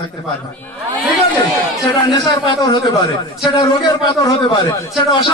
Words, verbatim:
থাকতে পারবে, ঠিক আছে? সেটা নেশার পাথর হতে পারে, সেটা রোগের পাথর হতে পারে, সেটা